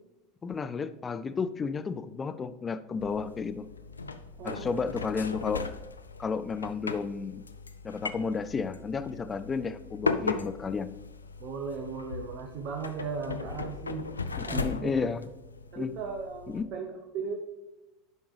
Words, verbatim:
Aku pernah ngeliat pagi tuh view-nya tuh bagus banget tuh, ngeliat ke bawah kayak gitu. Harus coba tuh kalian tuh kalau kalau memang belum dapat akomodasi ya, nanti aku bisa bantuin deh, aku bawain buat kalian. Boleh, boleh, makasih banget ya, makasih. Iya. Kita hmm? pengen